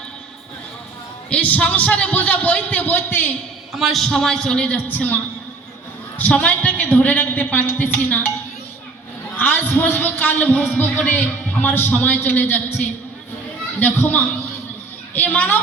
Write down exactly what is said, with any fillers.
এই সংসারে বোঝা বইতে বইতে আমার সময় চলে যাচ্ছে মা, সময়টাকে ধরে রাখতে পারতেছি না। আজ বসবো কাল বসবো করে আমার সময় চলে যাচ্ছে। দেখো মা, এই মানব